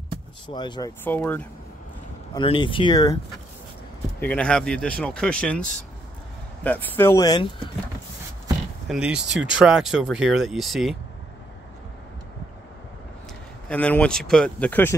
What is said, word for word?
It slides right forward. Underneath here, you're going to have the additional cushions that fill in, and these two tracks over here that you see. And then once you put the cushions